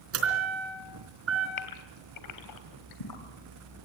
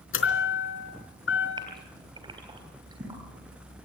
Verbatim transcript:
(no speech)